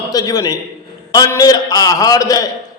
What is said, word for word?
জীবনে অন্যের আহার দেয়,